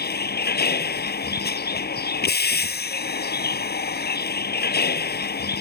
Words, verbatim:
(no speech)